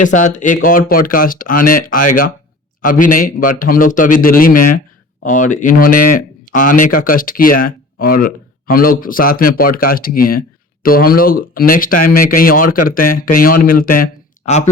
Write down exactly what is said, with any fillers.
के साथ एक और पॉडकास्ट आने आएगा, अभी नहीं, बट हम लोग तो अभी दिल्ली में हैं और इन्होंने आने का कष्ट किया है और हम लोग साथ में पॉडकास्ट किए हैं। तो हम लोग नेक्स्ट टाइम में कहीं और करते हैं, कहीं और मिलते हैं। आप